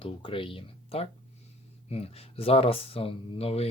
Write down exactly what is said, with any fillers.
до України. Так? Зараз новий